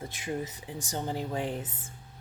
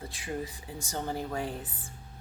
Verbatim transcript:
the truth in so many ways.